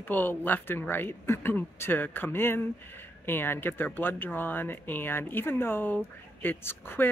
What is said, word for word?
people left and right to come in and get their blood drawn, and even though it's quick